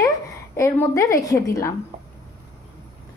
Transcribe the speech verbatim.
এর মধ্যে রেখে দিলাম।